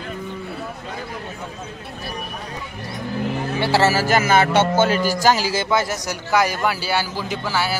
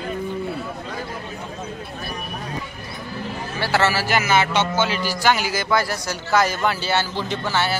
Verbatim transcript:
मित्रांनो, ज्यांना top quality चांगली गाय पाहिजे असेल, काळे भांडी आणि बुंडी पण आहे,